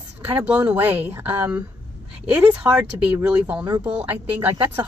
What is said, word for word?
kind of blown away. Um, it is hard to be really vulnerable, I think. Like, that's a